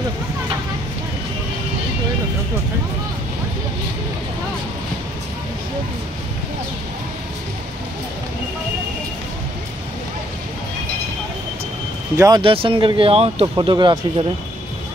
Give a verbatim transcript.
जाओ दर्शन करके आओ तो फोटोग्राफी करें।